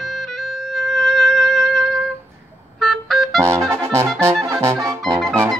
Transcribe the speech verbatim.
(no speech)